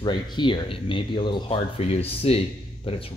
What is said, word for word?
right here. It may be a little hard for you to see, but it's